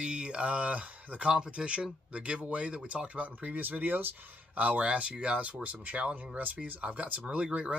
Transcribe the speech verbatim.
the uh, the competition, the giveaway that we talked about in previous videos, uh, where I asked you guys for some challenging recipes. I've got some really great recipes.